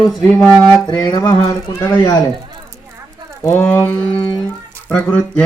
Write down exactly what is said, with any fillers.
శ్రీమాత్రే నమః అనుకుంటా వేయాలి. ఓం ప్రకృత్యై